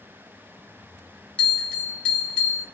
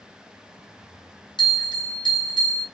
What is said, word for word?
(no speech)